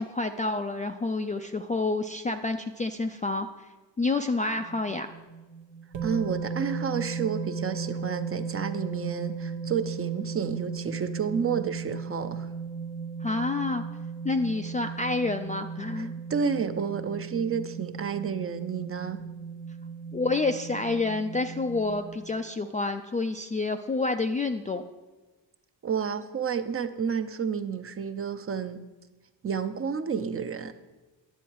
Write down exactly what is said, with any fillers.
快到了，然后有时候下班去健身房。你有什么爱好呀？啊，我的爱好是我比较喜欢在家里面做甜品，尤其是周末的时候。啊，那你算 i 人吗？对，我，我是一个挺 i 的人，你呢？我也是 i 人，但是我比较喜欢做一些户外的运动。哇，户外，那那说明你是一个很阳光的一个人。